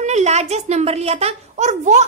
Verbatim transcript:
हमने largest number लिया था और वो